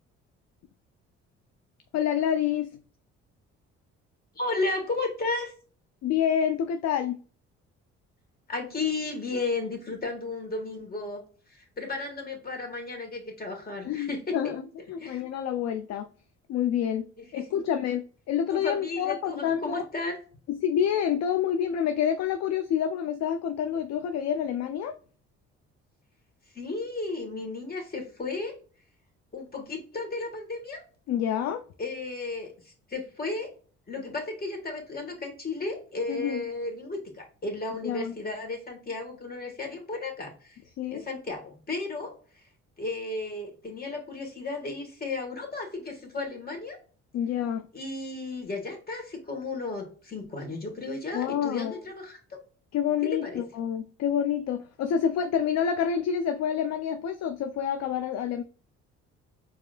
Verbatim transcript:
Hola Gladys, Hola, ¿cómo estás? bien, ¿tú qué tal? Aquí bien, disfrutando un domingo, preparándome para mañana que hay que trabajar. Mañana a la vuelta. Muy bien. Escúchame, el otro ¿Tu día me estabas familia, todos cómo contando, están? sí, bien, todo muy bien, pero me quedé con la curiosidad porque me estabas contando de tu hija que vivía en Alemania. Sí, mi niña se fue un poquito de la pandemia. Ya. eh, se fue, lo que pasa es que ella estaba estudiando acá en Chile Ujú. eh, lingüística, en la Ya, Universidad de Santiago, que es una universidad bien buena acá, en sí. Santiago, pero eh, tenía la curiosidad de irse a Europa, así que se fue a Alemania. Ya. Y ya, ya está, hace como unos cinco años, yo creo ya, estudiando y Wow, trabajando. qué ¿Qué te bonito, parece? qué bonito. O sea, se fue, terminó la carrera en Chile, se fue a Alemania después o se fue a acabar a Alemania.